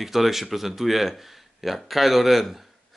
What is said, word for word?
Wiktorek się prezentuje jak Kylo Ren.